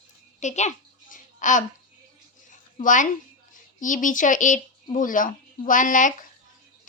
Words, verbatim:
ठीक है। अब वन, ये बीच का एट भूल जाओ, वन लाख